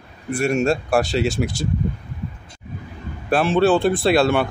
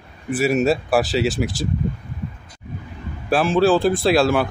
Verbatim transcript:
üzerinde karşıya geçmek için. Ben buraya otobüsle geldim arkadaşlar.